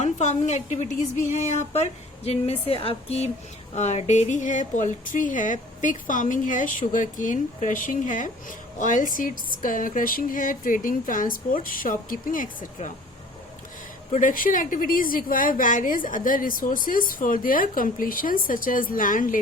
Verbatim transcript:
Non farming activities भी हैं यहाँ पर, जिनमें से आपकी डेयरी है, पोल्ट्री है, पिग फार्मिंग है, शुगर केन क्रशिंग है, ऑयल सीड्स क्रशिंग है, trading, transport, shopkeeping etcetera. Production activities require various other resources for their completion such as land,